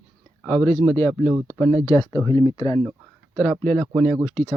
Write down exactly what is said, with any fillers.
ॲव्हरेजमध्ये आपलं उत्पन्न जास्त होईल मित्रांनो. तर आपल्याला कोण्या गोष्टीचा